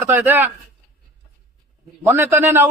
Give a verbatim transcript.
ಮಾಡ್ತಾ ಇದೆ. ಮೊನ್ನೆ ತಾನೇ ನಾವು